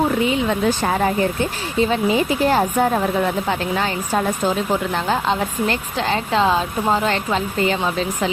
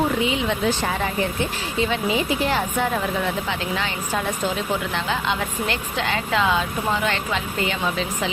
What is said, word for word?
Reel வந்து share ஆகியிருக்கு. Even நேற்றுக்கே Azhar அவர்கள் வந்து பார்த்தீங்கன்னா இன்ஸ்டாவில் ஸ்டோரி போட்டிருந்தாங்க. அவர் next at tomorrow at twelve PM அப்படின்னு சொல்லி